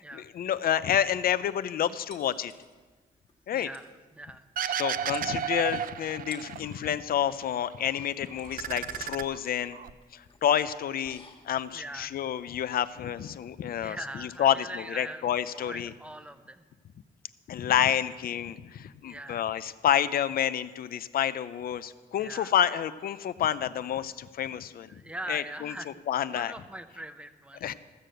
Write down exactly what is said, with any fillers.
yeah, No, uh, a- and everybody loves to watch it, right? yeah, yeah, So consider uh, the f- influence of uh, animated movies like Frozen, Toy Story. I'm s- yeah, sure you have uh, so- uh, yeah. you I saw mean, this like movie, I right? have Toy watched Story, all of them. Lion King, mm, Yeah, uh, Spider-Man into the Spider-Verse, Kung Fu, yeah, Fa- uh, Kung Fu Panda, the most famous one, yeah, right? Kung yeah. Fu One Panda. of my favorite one.